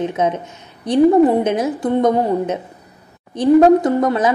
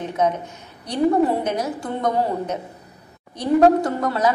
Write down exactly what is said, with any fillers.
இருக்காரு. இன்பம் உண்டெனில் துன்பமும் உண்டு. இன்பம் துன்பமெல்லாம்